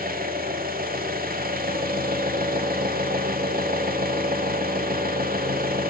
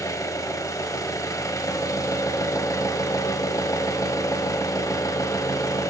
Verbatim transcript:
(no speech)